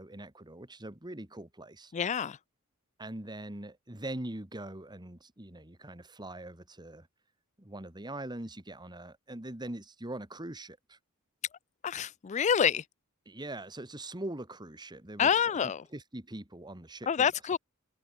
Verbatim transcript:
in Ecuador, which is a really cool place. Yeah. And then then you go and, you know, you kind of fly over to one of the islands, you get on a, and then, then it's, you're on a cruise ship. Uh, really? Yeah. So it's a smaller cruise ship. There were oh. fifty people on the ship. Oh, that's cool.